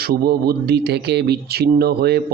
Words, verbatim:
শুভ বুদ্ধি থেকে বিচ্ছিন্ন হয়ে